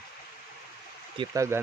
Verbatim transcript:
kita ganti